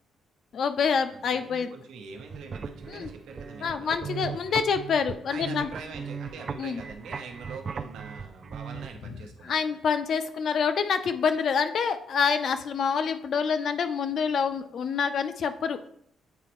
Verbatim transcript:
ఓపె అంటే అయిపోయింది. కొంచెం ఏమైందిలెండి మంచిగానే హ్మ్. చెప్పారు కదా ఆ! మీరు. మంచిగా ముందే చెప్పారు. అంటే ఆయన నా అభిప్రాయం అయితే అంటే హ్మ్. అభిప్రాయం కాదండి. ఆయన లోపల ఉన్న భావాలను ఆయన పంచేసుకున్నారు. ఆయన పని చేసుకున్నారు కాబట్టి నాకిబ్బంది లేదు. అంటే ఆయన అసలు మామూలుగా ఇప్పుడోళ్ళేందంటే ముందు లవ్ ఉన్నా గాని చెప్పరు.